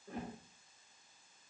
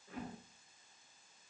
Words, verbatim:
(no speech)